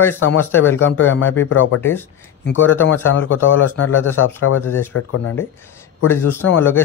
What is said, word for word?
నమస్తే, welcome to MIP properties. ఇంకోరైతే మా channel కొత్త వాళ్ళు వచ్చినట్లయితే సబ్స్క్రైబ్ అయితే చేసి పెట్టుకోండి. ఇప్పుడు ఇది చూస్తున్నాం, మా లొకేషన్